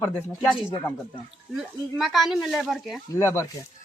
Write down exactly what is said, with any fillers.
प्रदेश में क्या चीज के काम करते हैं? मकानी में लेबर के। लेबर के।